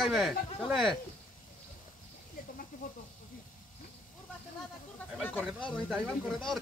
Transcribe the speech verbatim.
Jaime, chale. Le tomaste foto. Ahí va el corredor, ahí va el corredor.